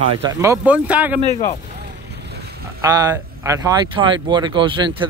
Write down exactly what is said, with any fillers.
High tide. Buntag, amigo. Uh, at high tide, water goes into